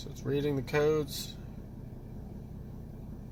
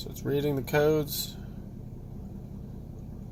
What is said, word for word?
So it's reading the codes.